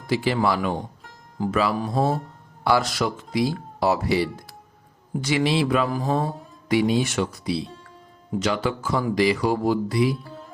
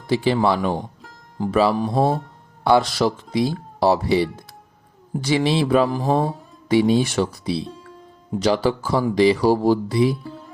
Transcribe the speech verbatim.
শক্তিকে মানো, ব্রহ্ম আর শক্তি অভেদ। যিনি ব্রহ্ম তিনি শক্তি। যতক্ষণ দেহ বুদ্ধি